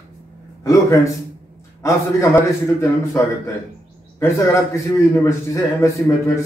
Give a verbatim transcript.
Hello friends, आप सभी का हमारे इस यूट्यूब चैनल में स्वागत है। फ्रेंड्स, अगर आप किसी भी यूनिवर्सिटी से एमएससी मैथमेटिक्स